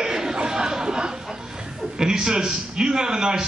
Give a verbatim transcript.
And he says, you have a nice